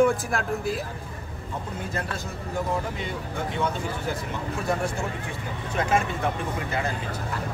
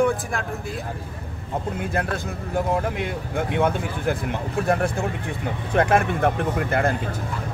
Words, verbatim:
వచ్చినట్టుంది. అప్పుడు మీ జనరేషన్లో కూడా మీ మీ వాళ్ళతో మీరు చూసారు సినిమా, ఇప్పుడు జనరేషన్తో కూడా మీరు చూస్తున్నారు. సో ఎట్లా అనిపించింది? అప్పుడు ఇప్పుడు తేడా అనిపించింది?